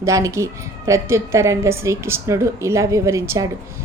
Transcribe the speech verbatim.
దానికి ప్రత్యుత్తరంగా శ్రీకృష్ణుడు ఇలా వివరించాడు.